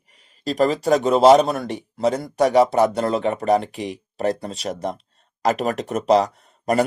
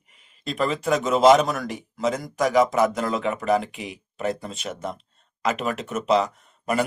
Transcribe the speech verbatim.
ఈ పవిత్ర గురువారం నుండి మరింతగా ప్రార్థనలో గడపడానికి ప్రయత్నం చేద్దాం. అటువంటి కృప మన